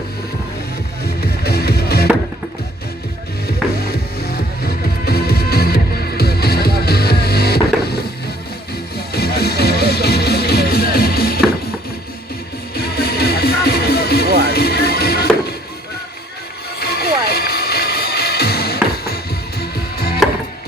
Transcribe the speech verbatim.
What?